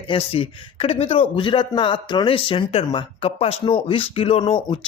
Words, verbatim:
એંસી। ખેડૂત મિત્રો, ગુજરાતના આ ત્રણેય સેન્ટરમાં કપાસનો વીસ કિલોનો